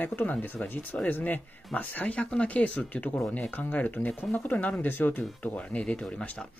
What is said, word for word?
ことなんですが、実はですね、まあ、最悪なケースっていうところをね、考えるとね、こんなことになるんですよというところがね、出ておりました。